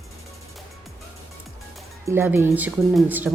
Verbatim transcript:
ఇలా వేయించుకున్న మిశ్రమం